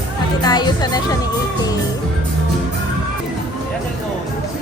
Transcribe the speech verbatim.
Kaayusan na siya ni A K.